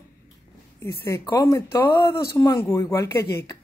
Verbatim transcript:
Y se come todo su mangú, igual que Jake.